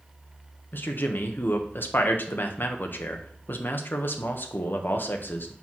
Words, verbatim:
Mister Jimmy, who aspired to the mathematical chair, was master of a small school of all sexes,